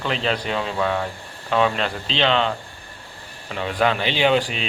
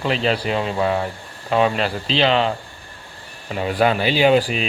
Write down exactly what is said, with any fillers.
Kali jasa kami baik. Kami minat setia. Kenapa sana? Ini apa sih?